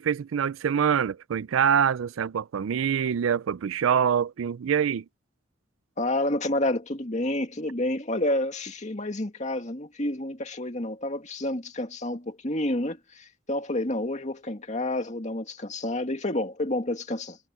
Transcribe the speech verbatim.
fez no final de semana? Ficou em casa, saiu com a família, foi pro shopping. E aí? Fala, meu camarada, tudo bem? Tudo bem? Olha, eu fiquei mais em casa, não fiz muita coisa, não. Tava precisando descansar um pouquinho, né? Então eu falei, não, hoje eu vou ficar em casa, vou dar uma descansada. E foi bom, foi bom para descansar.